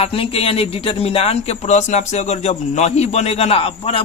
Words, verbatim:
के यानी डिटरमिनेंट के प्रश्न आपसे अगर जब नहीं बनेगा ना, बड़ा